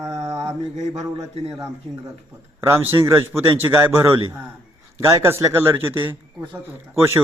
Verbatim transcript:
आम्ही गाय भरवला तिने रामसिंग राजपूत रामसिंग राजपूत यांची गाय भरवली. गाय कसल्या कलरची होती? कोशात होता. कोशी